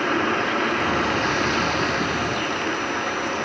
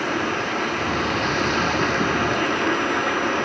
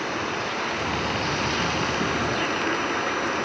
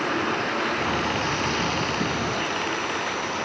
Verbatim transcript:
(no speech)